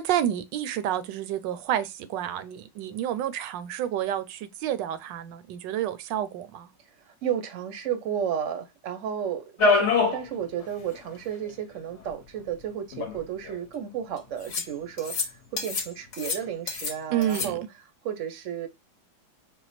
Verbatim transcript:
在你意识到就是这个坏习惯啊，你你你有没有尝试过要去戒掉它呢？你觉得有效果吗？有尝试过，然后但是我觉得我尝试的这些可能导致的最后结果都是更不好的，就比如说会变成吃别的零食啊，然后嗯。或者是